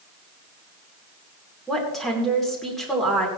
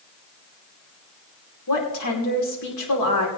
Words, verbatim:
What tender, speechful eyes